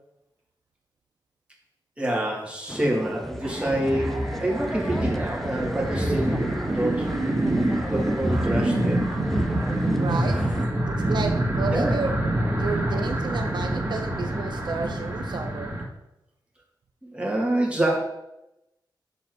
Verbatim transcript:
Yeah, same. Uh, because I I'm not repeating now, uh, but I still don't don't, don't trust it. right? It's like putting Yeah, your your dreams in a magical invisible star shoes or yeah, exactly.